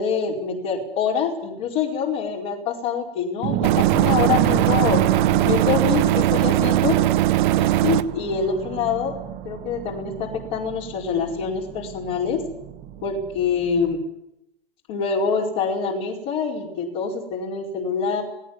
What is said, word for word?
de meter horas, incluso yo me, me ha pasado que no, ahora tengo reels que estoy haciendo, y el otro lado creo que también está afectando nuestras relaciones personales, porque luego estar en la mesa y que todos estén en el celular,